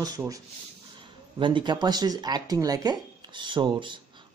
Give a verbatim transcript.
source. When the capacitor is acting like a source,